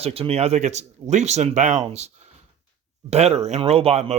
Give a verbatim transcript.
To me, I think it's leaps and bounds better in robot mode.